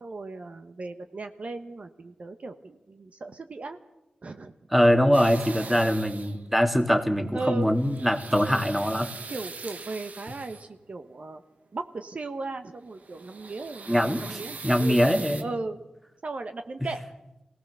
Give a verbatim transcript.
Xong rồi, ờ, về bật nhạc lên nhưng mà tính tớ, kiểu, bị bị sợ sức đĩa. Ờ, đúng rồi, thì thật ra là mình đã sưu tập thì mình cũng không Ừ. muốn làm tổn hại nó lắm. Kiểu kiểu, về cái là chỉ, kiểu, ờ, bóc cái sưu ra xong rồi, kiểu, ngắm nghía, ngắm Ngắm, nghía, ngắm nghía ấy. ừ, xong rồi lại đặt lên kệ.